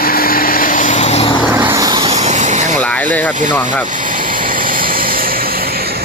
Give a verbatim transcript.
ยังหลายเลยครับพี่น้องครับ